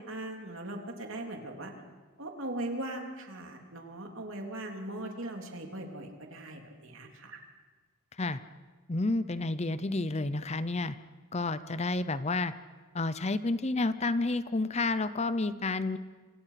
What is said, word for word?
ตั้ง แล้วเราก็จะได้เหมือนแบบว่า โอ้ เอาไว้วางถาดเนาะ เอาไว้วางหม้อที่เราใช้บ่อย ๆ ก็ได้ แบบเนี้ยค่ะ ค่ะ อืม เป็นไอเดียที่ดีเลยนะคะเนี่ย ก็จะได้แบบว่า เอ่อ ใช้พื้นที่แนวตั้งให้คุ้มค่า แล้วก็มีการ